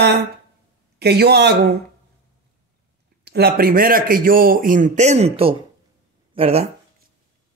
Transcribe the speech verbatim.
que yo hago, la primera que yo intento, ¿verdad?